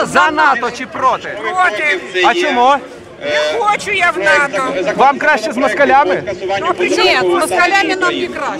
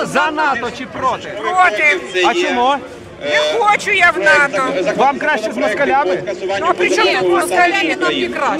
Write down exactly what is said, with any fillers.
За НАТО чи проти? Проти. А чому? Не хочу я в НАТО. Вам краще з москалями? Ну, при чому з москалями нам не краще?